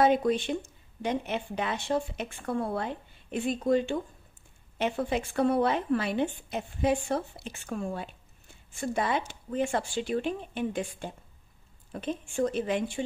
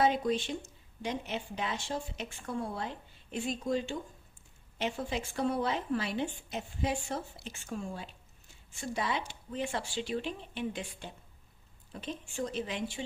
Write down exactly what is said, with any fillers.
our equation, then f dash of x comma y is equal to f of x comma y minus fs of x comma y. So that we are substituting in this step. Okay, so eventually